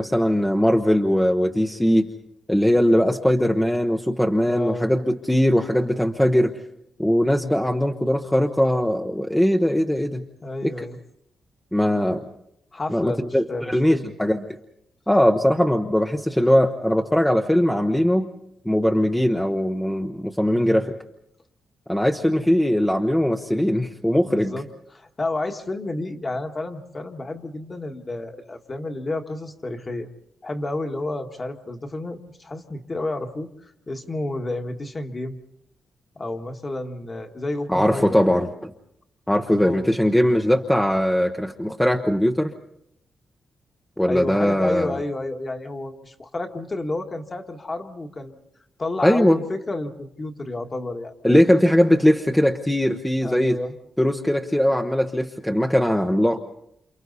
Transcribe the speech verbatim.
مثلا مارفل و- ودي سي، اللي هي اللي بقى سبايدر مان وسوبرمان اه. وحاجات بتطير وحاجات بتنفجر وناس بقى عندهم قدرات خارقة. ايه ده ايه ده ايه ده ايه ايوه ايوه. الك- ما ما, ما حفلة مش مش تشغلنيش فيلم. الحاجات دي. اه بصراحة ما ما بحسش اللي هو انا بتفرج على فيلم عاملينه مبرمجين او م- مصممين جرافيك. انا عايز فيلم فيه اللي عاملينه ممثلين ومخرج. بالظبط. لا وعايز فيلم ليه، يعني انا فعلا فعلا بحب جدا ال- الافلام اللي ليها قصص تاريخيه. بحب قوي اللي هو مش عارف، بس ده فيلم مش حاسس ان كتير قوي يعرفوه. اسمه ذا ايميتيشن جيم، او مثلا زي عارفه اوبنهايمر. طبعا. عارفه ذا بالظبط. ايميتيشن جيم، مش ده بتاع كان مخترع الكمبيوتر ولا ايوه حاجه، ده؟ ايوه ايوه ايوه، يعني هو مش مخترع الكمبيوتر، اللي هو كان ساعه الحرب وكان طلع اول ايوه، فكره للكمبيوتر يعتبر يعني. اللي هي كان في حاجات بتلف كده كتير، في زي ايوه تروس كده كتير قوي عماله تلف، كان مكنه عملاق.